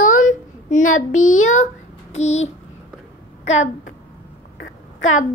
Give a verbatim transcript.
तुम नबियों की कब कब